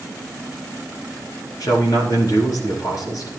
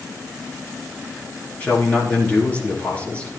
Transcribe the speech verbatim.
Shall we not then do as the apostles did?